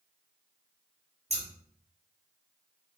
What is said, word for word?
(no speech)